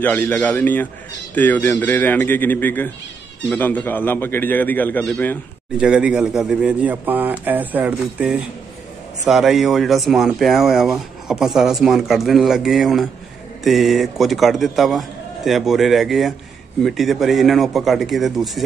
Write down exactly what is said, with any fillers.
जाली लगा देनी आ ते ओहदे अंदरे रहणगे गिनी पिग। मैं तुहानूं दिखा दा आपां किहड़ी जगह की गल करदे पे आ। जगह की गल करदे पे जी आपां इस साइड दे उत्ते सारा ही वो जिहड़ा समान पिया होया वा आपां सारा समान कढ देण लगे हुण ते कुछ कढ दित्ता वा ते बोरे रह गए आ मिट्टी दे, पर इन्हां नूं आपां कढ के ते दूसरी